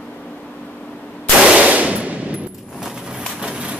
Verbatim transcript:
(no speech)